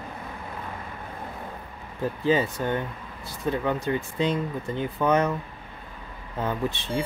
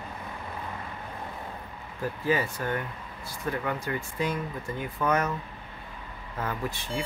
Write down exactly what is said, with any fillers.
But yeah, so just let it run through its thing with the new file, uh, which you've